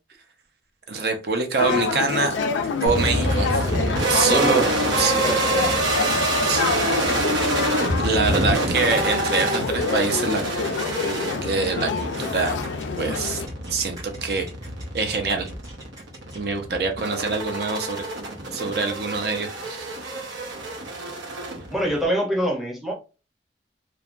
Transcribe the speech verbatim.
República Dominicana o México. Solo sí. La verdad que entre estos tres países la, que la cultura, pues siento que es genial y me gustaría conocer algo nuevo sobre, sobre alguno de ellos. Bueno, yo también opino lo mismo.